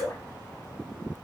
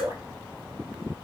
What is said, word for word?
(no speech)